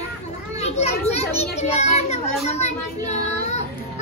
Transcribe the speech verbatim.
Halaman rumahnya.